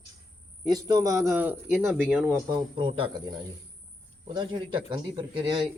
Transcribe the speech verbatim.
ਇਸ ਤੋਂ ਬਾਅਦ ਇਹਨਾਂ ਬੀਆਂ ਨੂੰ ਆਪਾਂ ਉੱਪਰੋਂ ਢੱਕ ਦੇਣਾ ਜੀ। ਉਹਦਾ ਜਿਹੜੀ ਢੱਕਣ ਦੀ ਪ੍ਰਕਿਰਿਆ